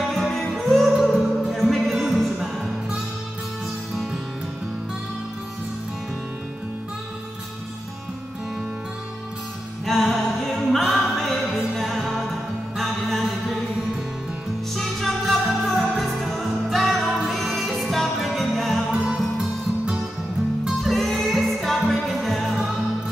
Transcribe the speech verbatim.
Now you're my baby now, nineteen ninety-three. She jumped up and threw a pistol down on me. Stop breaking down. Please stop breaking down.